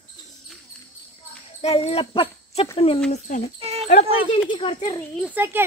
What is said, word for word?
നല്ല പച്ചപ്പ് നിറഞ്ഞ സ്ഥലം. ഇവിടെ പോയിട്ട് എനിക്ക് കുറച്ച് റീൽസ് ഒക്കെ